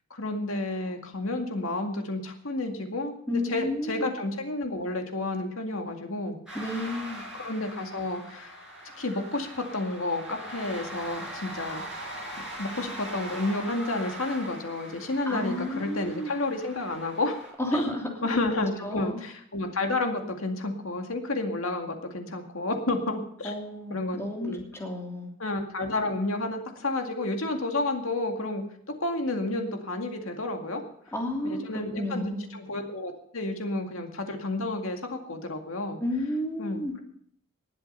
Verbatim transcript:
그런 데 가면 좀 마음도 좀 차분해지고 근데 제 제가 좀 책 음. 읽는 거 원래 좋아하는 편이어 가지고 네. 그런 데 가서 특히 먹고 싶었던 거 카페에서 진짜 먹고 싶었던 거 음료 한 잔을 사는 거죠. 이제 쉬는 아. 날이니까 그럴 때는 이제 칼로리 생각 안 하고 쪼끔 그쵸. 뭔가 달달한 것도 괜찮고 생크림 올라간 것도 괜찮고 어 그런 것 너무 음 좋죠. 예 달달한 음료 하나 딱 사 가지고 요즘은 도서관도 그런 뚜껑 있는 음료는 또 반입이 되더라고요. 아 예전에는 약간 눈치 좀 그렇군요. 보였던 것 같은데 요즘은 그냥 다들 당당하게 사 갖고 오더라고요. 음. 음.